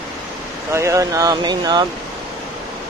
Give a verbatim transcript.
So ayun, uh, main knob.